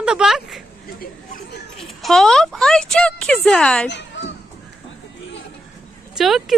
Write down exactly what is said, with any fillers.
da bak. Hop. Ay çok güzel. Çok güzel.